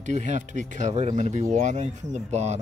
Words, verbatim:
do have to be covered. I'm going to be watering from the bottom.